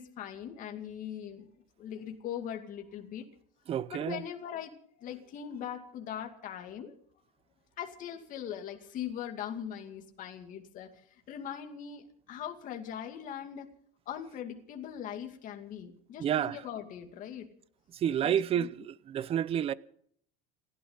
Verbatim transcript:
is fine and he like recovered little bit. But Okay. whenever I like think back to that time, I still feel uh, like shiver down my spine. It's uh, remind me how fragile and unpredictable life can be. Just think Yeah. about it, right? See, life is definitely like